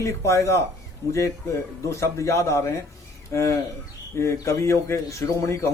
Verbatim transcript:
लिख पाएगा। मुझे दो शब्द याद आ रहे हैं कवियों के शिरोमणि कहूँ